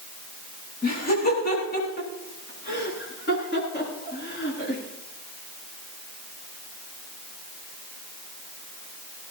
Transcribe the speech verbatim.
(no speech)